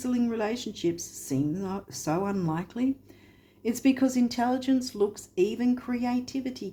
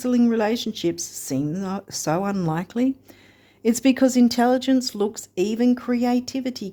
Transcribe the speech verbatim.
relationships seem so unlikely? It's because intelligence looks, even creativity